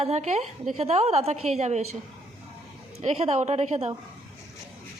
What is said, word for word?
রাধাকে রেখে দাও, রাধা খেয়ে যাবে এসে। রেখে দাও, ওটা রেখে দাও।